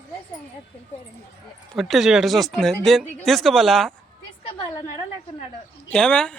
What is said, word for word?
పొట్టి ఎటు వస్తుంది తీసుకోవాలా ఏమే